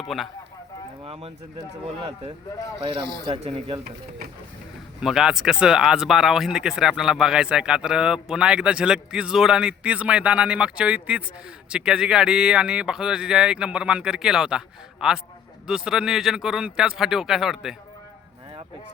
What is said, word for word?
पुन्हा मामांचं त्यांचं बोलणं आलं पैराम चाच्याने केलं. मग आज कसं आज बारावा हिंद केसरी आपल्याला बघायचं आहे का तर पुन्हा एकदा झलक तीच जोड आणि तीच मैदान आणि मागच्या वेळी तीच चिक्क्याची गाडी आणि बाकाची एक नंबर मानकरी केला होता. आज दुसरं नियोजन करून त्याच फाटीवर काय वाटतंय?